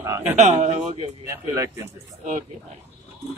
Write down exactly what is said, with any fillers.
Okay okay. ఇలా తినిపిస్తాను. Okay.